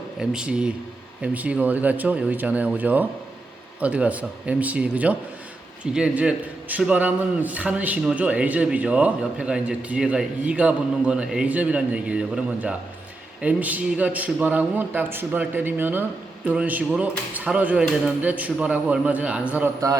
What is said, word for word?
엠씨, 엠씨가 어디 갔죠? 여기 있잖아요. 그죠? 어디 갔어? 엠씨, 그죠? 이게 이제 출발하면 사는 신호죠. A접이죠. 옆에가 이제 뒤에가 이가 붙는 거는 A접이라는 얘기예요. 그러면 자, 엠씨가 출발하고 딱 출발을 때리면은 이런 식으로 살아줘야 되는데 출발하고 얼마 전에 안 살았다.